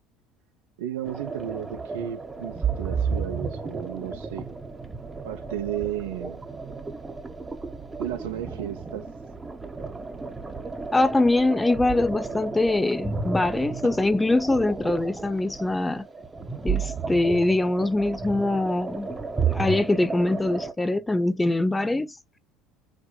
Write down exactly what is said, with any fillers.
Digamos en términos de que pues, las ciudades son, no sé, parte de, de la zona de fiestas. Ah, también hay varios, bastante bares, o sea, incluso dentro de esa misma, este, digamos, mismo área que te comento de Xcaret, también tienen bares.